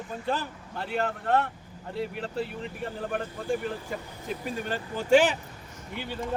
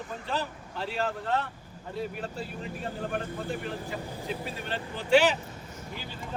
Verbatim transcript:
కొంచెం మర్యాదగా అదే వీళ్ళతో యూనిట్గా నిలబడకపోతే వీళ్ళకి చెప్పింది వినకపోతే ఈ విధంగా